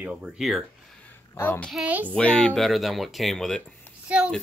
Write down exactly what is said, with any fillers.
over here. Um, okay, way so, better than what came with it. So it,